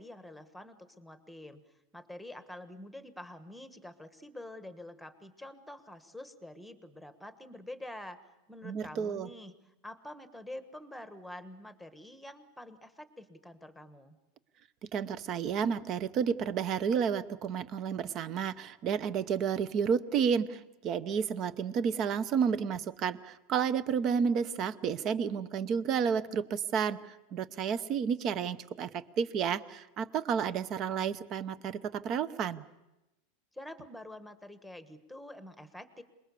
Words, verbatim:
yang relevan untuk semua tim. Materi akan lebih mudah dipahami jika fleksibel dan dilengkapi contoh kasus dari beberapa tim berbeda. Menurut Bener kamu tuh. nih, apa metode pembaruan materi yang paling efektif di kantor kamu? Di kantor saya, materi itu diperbaharui lewat dokumen online bersama dan ada jadwal review rutin. Jadi semua tim tuh bisa langsung memberi masukan. Kalau ada perubahan mendesak, biasanya diumumkan juga lewat grup pesan. Menurut saya sih ini cara yang cukup efektif ya. Atau kalau ada saran lain supaya materi tetap relevan. Cara pembaruan materi kayak gitu emang efektif